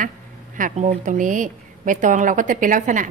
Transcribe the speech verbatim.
หักมุมตรงนี้ใบตองเราก็จะเป็นลักษณะ